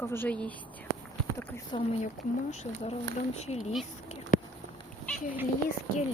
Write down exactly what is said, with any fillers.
Ромашка вже їсть. Такий самий, як у Маші. Зараз дам ще ліски. Ще ліски,